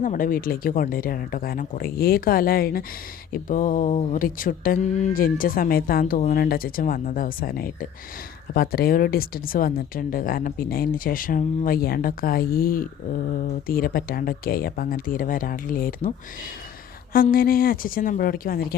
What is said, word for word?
നമ്മുടെ വീട്ടിലേക്ക് കൊണ്ടുവരികയാണ് കേട്ടോ. കാരണം കുറേ കാലമായാണ്, ഇപ്പോൾ റിച്ചുട്ടൻ ജനിച്ച സമയത്താണ് തോന്നുന്നുണ്ട് അച്ഛൻ വന്നത് അവസാനമായിട്ട്. അപ്പോൾ അത്രയും ഒരു ഡിസ്റ്റൻസ് വന്നിട്ടുണ്ട്. കാരണം പിന്നെ അതിന് ശേഷം വയ്യാണ്ടൊക്കെ ആയി, തീരെ പറ്റാണ്ടൊക്കെ ആയി. അപ്പോൾ അങ്ങനെ തീരെ വരാറില്ലായിരുന്നു. അങ്ങനെ അച്ഛൻ നമ്മളോടേക്ക് വന്നിരിക്കുക.